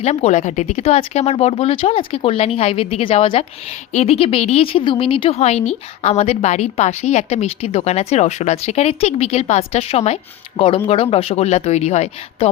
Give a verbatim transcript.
এলাম কোলাঘাটের দিকে। তো আজকে আমার বর বললো চল আজকে কল্যাণী হাইওয়ের দিকে যাওয়া যাক। এদিকে বেরিয়েছি, দু মিনিটও হয়নি আমাদের বাড়ির পাশেই একটা মিষ্টির দোকান আছে রসরাজ, সেখানে ঠিক বিকেল পাঁচটার সময় গরম গরম রসগোল্লা তৈরি হয়। তো